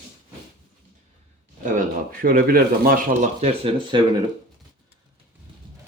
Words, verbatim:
Evet abi. Şöyle birer de maşallah derseniz sevinirim.